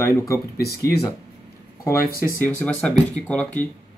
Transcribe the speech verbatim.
aí no campo de pesquisa, colar F C C, você vai saber de que cola que